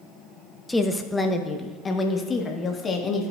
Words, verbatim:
She is a splendid beauty, and when you see her, you'll stay at any